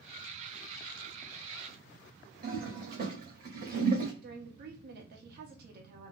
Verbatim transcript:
During the brief minute that he hesitated, however,